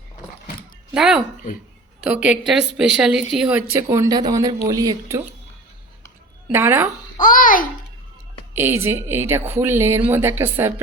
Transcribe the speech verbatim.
দাঁড়াও, তো কেকটার স্পেশালিটি হচ্ছে কোনটা তোমাদের বলি একটু। দাঁড়াও, এই যে এইটা খুললে এর মধ্যে একটা